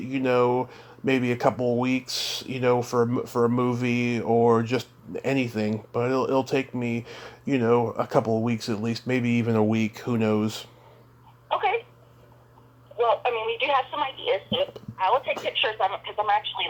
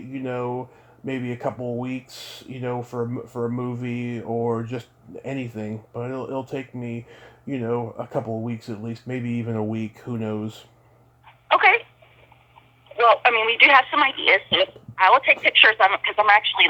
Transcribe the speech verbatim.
you know, maybe a couple of weeks, you know, for for a movie or just anything. But it'll it'll take me, you know, a couple of weeks at least, maybe even a week. Who knows? Okay. Well, I mean, we do have some ideas. So I will take pictures of it because I'm actually